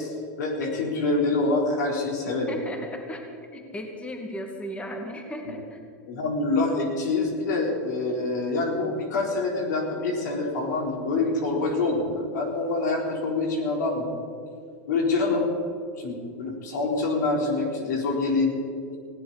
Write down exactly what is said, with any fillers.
ve etin türevleri olan her şeyi severim. Etçiyim diyorsun yani. Elhamdülillah etçiyiz. Bir de e, yani bu birkaç senedir, hatta bir senedir falan böyle bir çorbacı oldum. Ben normal hayatta çorba içmeyen adamım. Böyle canım, şimdi böyle salçalı mercimek, işte ezogeli,